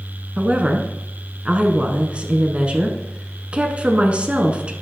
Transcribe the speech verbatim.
However, I was, in a measure, kept from myself